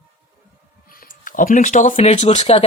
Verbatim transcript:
opening stock of finished goods क्या